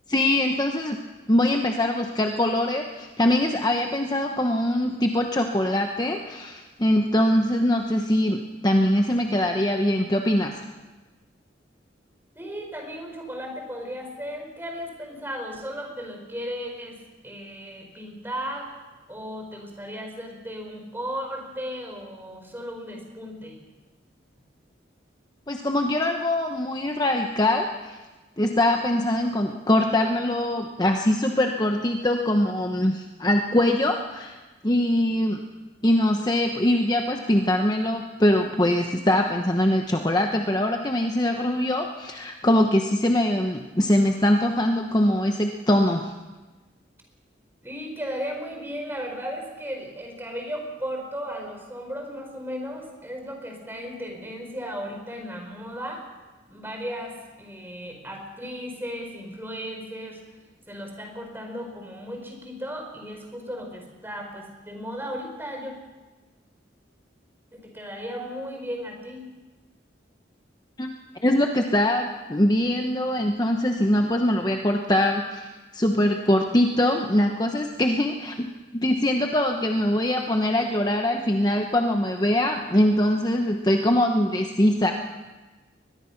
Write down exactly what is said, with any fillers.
Sí, entonces voy a empezar a buscar colores. También es- había pensado como un tipo chocolate, entonces no sé si también ese me quedaría bien. ¿Qué opinas? Sí, también un chocolate podría ser. ¿Qué habías pensado? ¿Solo te lo quieres eh, pintar o te gustaría hacerte un corte o solo un despunte? Pues como quiero algo muy radical, estaba pensando en con- cortármelo así súper cortito como mm, al cuello y, y no sé, y ya pues pintármelo, pero pues estaba pensando en el chocolate, pero ahora que me dice de rubio, como que sí se me, se me está antojando como ese tono. Sí, quedaría muy bien. La verdad es que el, el cabello corto a los hombros más o menos es lo que está en tendencia ahorita en la moda. Varias eh, actrices, influencers, se lo están cortando como muy chiquito y es justo lo que está pues de moda ahorita. Yo creo que te quedaría muy bien a ti. Es lo que está viendo, entonces si no, pues me lo voy a cortar súper cortito. La cosa es que siento como que me voy a poner a llorar al final cuando me vea, entonces estoy como indecisa.